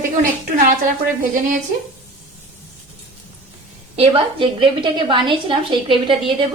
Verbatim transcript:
দেখুন একটু নাড়াচাড়া করে ভেজে নিয়েছি। এবার যে গ্রেভিটাকে বানিয়েছিলাম সেই গ্রেভিটা দিয়ে দেব।